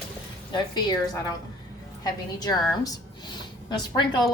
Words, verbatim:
No fears, I don't have any germs. I'm going to sprinkle a